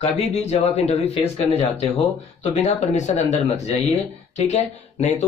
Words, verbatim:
कभी भी जब आप इंटरव्यू फेस करने जाते हो तो बिना परमिशन अंदर मत जाइए, ठीक है, नहीं तो